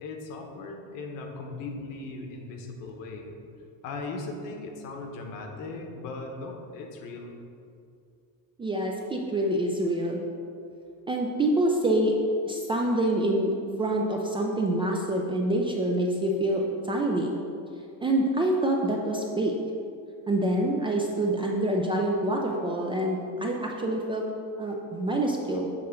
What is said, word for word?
It's awkward in a completely invisible way. I used to think it sounded dramatic, but no, it's real. Yes, it really is real. And people say standing in front of something massive in nature makes you feel tiny. And I thought that was fake. And then I stood under a giant waterfall and I actually felt uh, minuscule.